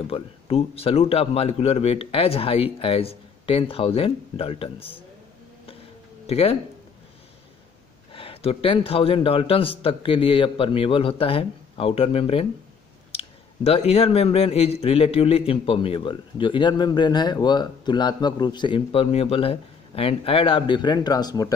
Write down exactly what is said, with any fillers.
to solute of molecular weight as high as ten thousand Dalton's. ठीक है, तो ten thousand Dalton's तक के लिए यह परमिएबल होता है outer membrane. The inner membrane is relatively impermeable, जो इनर मेम्ब्रेन है वह तुलनात्मक रूप से इम्परमिएबल है। And add of different transporter